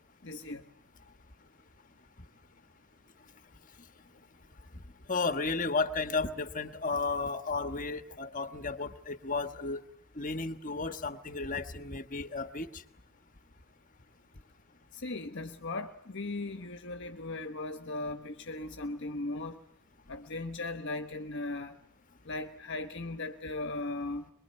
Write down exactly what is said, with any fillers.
this year. Oh, really? What kind of different uh, are we uh, talking about? It was uh, leaning towards something relaxing, maybe a beach. See, that's what we usually do. I was the picturing something more adventure, like in uh, like hiking that uh,